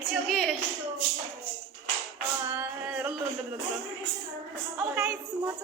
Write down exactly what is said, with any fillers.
Okay. Uh, oh guys,